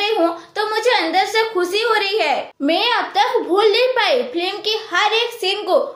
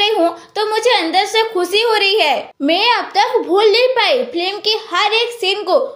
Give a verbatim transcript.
रही हूँ तो मुझे अंदर से खुशी हो रही है। मैं अब तक भूल नहीं पाई फिल्म की हर एक सीन को